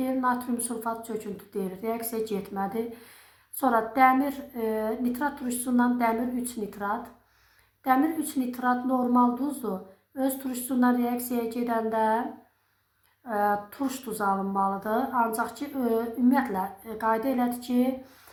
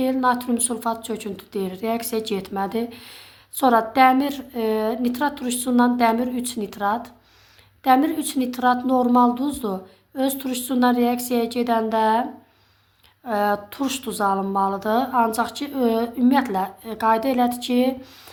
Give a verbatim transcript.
Natrium sulfat çöküntü deyir. Reaksiya getmədi. Sonra dəmir e, nitrat turşusundan dəmir üç nitrat. Dəmir üç nitrat normal duzdur. Öz turşusundan reaksiyaya gedəndə e, turş duzu alınmalıdır. Ancaq ki, e, ümumiyyətlə e, qayda elədir ki,